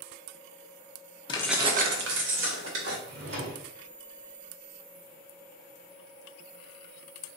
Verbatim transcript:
(no speech)